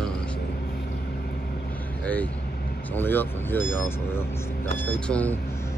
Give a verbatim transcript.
Hey, it's only up from here, y'all, so y'all stay tuned.